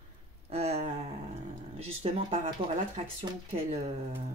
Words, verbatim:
euh, justement par rapport à l'attraction qu'elle euh,